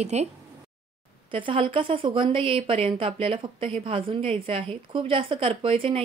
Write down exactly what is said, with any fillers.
इथे त्याचा हलकासा सुगंध येईपर्यंत आपल्याला फक्त हे भाजून घ्यायचे आहे. खूप जास्त करपवायचे नाही.